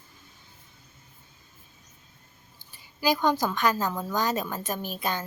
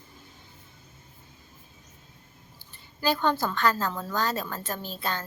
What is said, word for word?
ในความสัมพันธ์น่ะมนว่าเดี๋ยวมันจะมีการ